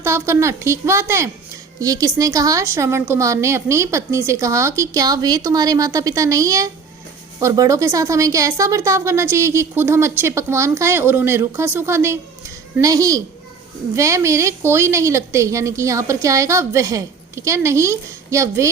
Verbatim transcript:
बर्ताव करना ठीक बात है? ये किसने कहा? श्रवण कुमार ने अपनी पत्नी से कहा कि क्या वे तुम्हारे माता पिता नहीं है? और बड़ों के साथ हमें क्या ऐसा बर्ताव करना चाहिए कि खुद हम अच्छे पकवान खाएं और उन्हें रूखा सूखा दें? नहीं, वह मेरे कोई नहीं लगते, यानी कि यहाँ पर क्या आएगा? वह, ठीक है, नहीं या वे